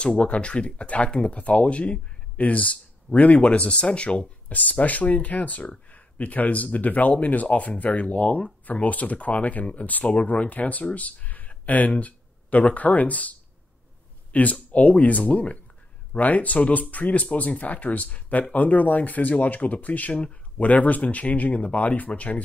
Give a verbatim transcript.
to work on treating, attacking the pathology is really what is essential, especially in cancer, because the development is often very long for most of the chronic and, and slower growing cancers, and the recurrence is always looming, right? So those predisposing factors, that underlying physiological depletion, whatever's been changing in the body from a Chinese